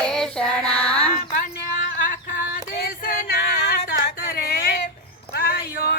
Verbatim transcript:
દેશના બન્યા આખા દેશના તાતરે ભાઈઓ